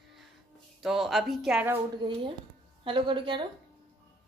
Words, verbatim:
तो अभी क्यारा उठ गई है। हेलो करो क्यारा।